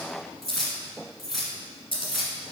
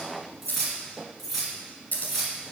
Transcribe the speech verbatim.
(no speech)